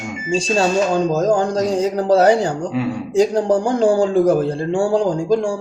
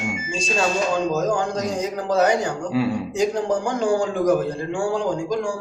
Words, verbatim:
Machine हाम्रो on भयो, on त यहाँ एक नम्बर आयो नि हाम्रो, एक नम्बरमा नर्मल लुगा भइहाल्यो। नर्मल भनेको नर्मल